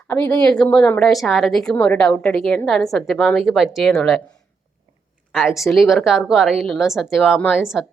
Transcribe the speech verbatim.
അപ്പോൾ ഇത് കേൾക്കുമ്പോൾ നമ്മുടെ ശാരദയ്ക്കും ഒരു ഡൗട്ട് അടിക്കുക, എന്താണ് സത്യഭാമയ്ക്ക് പറ്റിയെന്നുള്ളത്. ആക്ച്വലി ഇവർക്കാർക്കും അറിയില്ലല്ലോ സത്യഭാമ